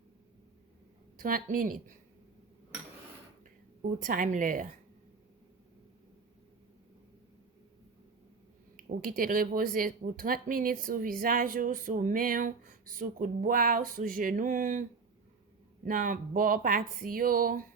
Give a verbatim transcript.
trente minutes ou timer. Ou quitter de reposer pour trente minutes sous visage, sous main, sous coup de bois, sous genou, dans bord parti yo.